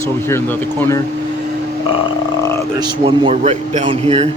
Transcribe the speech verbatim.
Over here in the other corner, uh, there's one more right down here.